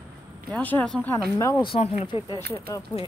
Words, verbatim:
Y'all should have some kind of metal or something to pick that shit up with.